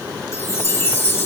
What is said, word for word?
(no speech)